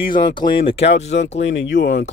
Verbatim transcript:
He's unclean, the couch is unclean, and you are unclean.